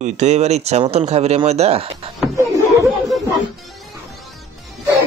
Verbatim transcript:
তুই তো এবার ইচ্ছা মতন খাবি রে ময়দা।